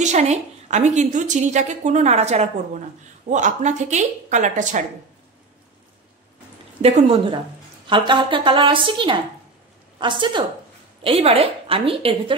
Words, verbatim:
কন্ডিশনে আমি কিন্তু চিনিটাকে কোনো নাড়াচাড়া করব না, ও আপনা থেকেই কালারটা ছাড়বে। দেখুন বন্ধুরা, হালকা হালকা কালার আসছে কি না? আসছে তো? এইবারে আমি এর ভিতরে